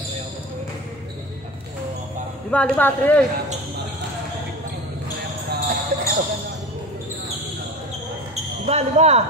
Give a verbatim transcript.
lima lima tri. lima lima.